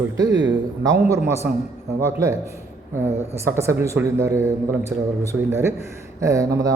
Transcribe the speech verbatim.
சொல்லிட்டு நவம்பர் மாதம் வாக்கில் சட்டசபையில் சொல்லியிருந்தார், முதலமைச்சர் அவர்கள் சொல்லியிருந்தார். நம்ம